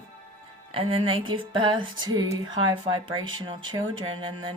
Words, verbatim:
and then they give birth to high vibrational children, and then